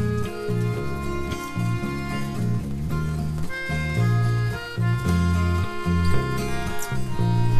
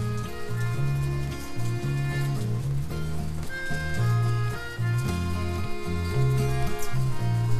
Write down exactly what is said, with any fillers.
(no speech)